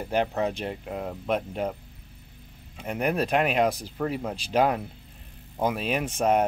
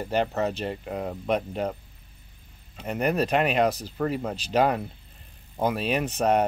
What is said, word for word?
that project uh, buttoned up. And then the tiny house is pretty much done on the inside.